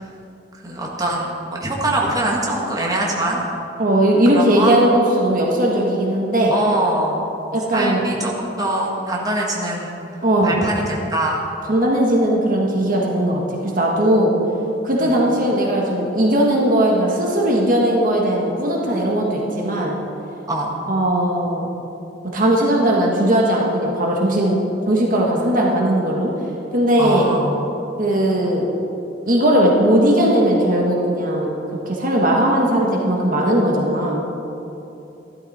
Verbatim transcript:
그 어떤 뭐 효과라고 표현하는 조금 애매하지만 어, 이렇게 그런 얘기하는 것? 것도 너무 역설적이긴 한데, 어, 삶이 약간, 조금 더 단단해지는 어, 발판이 됐다. 단단해지는 그런 계기가 되는 것 같아. 그래서 나도 그때 당시에 내가 좀 이겨낸 거에, 그러니까 스스로 이겨낸 거에 대한 뭐 뿌듯한 이런 것도 있지만, 어, 어, 뭐 다음에 찾아온다면 난 주저하지 않고 그냥 바로 정신, 정신과로 가서 상담을 받는 걸로. 근데, 어, 그, 이거를 못 이겨내면 결국 그냥 그렇게 삶을 마감하는 사람들이 그만큼 많은 거잖아.